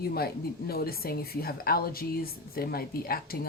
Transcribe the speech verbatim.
You might be noticing if you have allergies, they might be acting